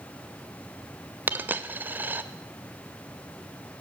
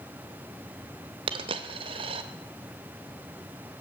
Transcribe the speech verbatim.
(no speech)